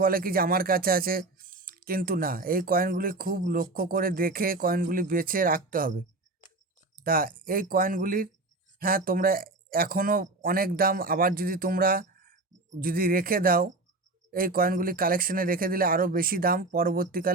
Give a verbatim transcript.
বলে কি যে আমার কাছে আছে, কিন্তু না, এই কয়েনগুলি খুব লক্ষ্য করে দেখে কয়েনগুলি বেছে রাখতে হবে। তা এই কয়েনগুলির হ্যাঁ তোমরা এখনও অনেক দাম, আবার যদি তোমরা যদি রেখে দাও এই কয়েনগুলি কালেকশানে রেখে দিলে আরও বেশি দাম পরবর্তীকালে